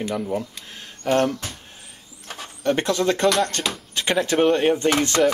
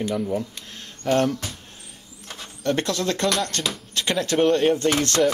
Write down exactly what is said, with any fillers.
and one. Um, uh, because of the connect connectability of these uh,